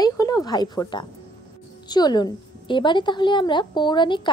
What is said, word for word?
হলো ভাইফোঁটা। চলুন এবারে তাহলে আমরা পৌরাণিক